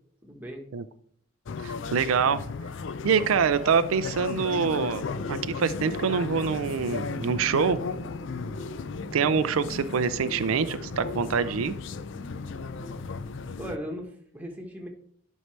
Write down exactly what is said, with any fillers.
Tudo bem? Legal. E aí, cara, eu tava pensando. Aqui faz tempo que eu não vou num, num show. Tem algum show que você foi recentemente, ou que você tá com vontade de ir? Olha, eu não, recentemente.